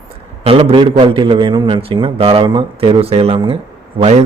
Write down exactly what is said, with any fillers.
நல்ல பிரீடு குவாலிட்டியில் வேணும்னு நினச்சிங்கன்னா தாராளமாக தேர்வு செய்யலாமுங்க. வயது